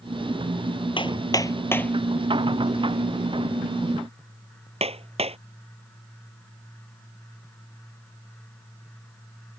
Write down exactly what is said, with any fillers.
(no speech)